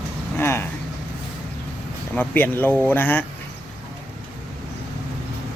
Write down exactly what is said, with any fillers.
อ่าจะมาเปลี่ยนโลนะฮะ